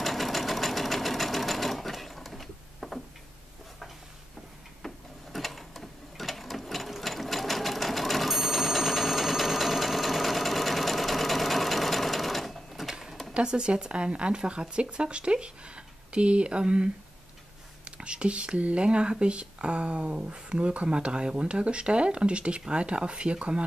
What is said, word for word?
Das ist jetzt ein einfacher Zickzackstich. Die ähm, Stichlänge habe ich auf null Komma drei runtergestellt und die Stichbreite auf vier Komma